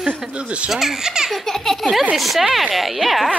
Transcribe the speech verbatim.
Dat is Sarah. Dat is Sarah, ja.